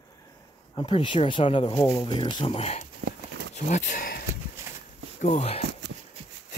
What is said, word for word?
I'm pretty sure I saw another hole over here somewhere. So let's go